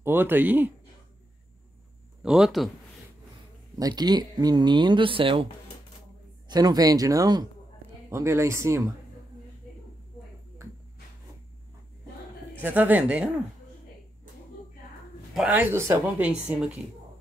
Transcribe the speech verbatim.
Outro aí? Outro? Daqui, menino do céu. Você não vende, não? Vamos ver lá em cima. Você tá vendendo? Paz do céu, vamos ver em cima aqui.